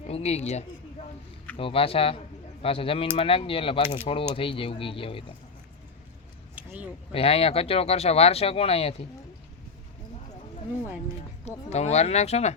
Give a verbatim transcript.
ઉગી ગયા તો પાછા પાછા જમીનમાં નાખજો એટલે પાછો છોડવો થઈ જાય ઉગી ગયા હોય તો. પછી અહીંયા કચરો કરશે વારશે કોણ અહીંયાથી? તમે વાર નાખશો ને?